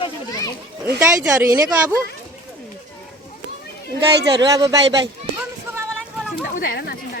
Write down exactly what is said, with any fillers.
गाइजहरू हिँडेको अब गाइजहरू अब बाई बाई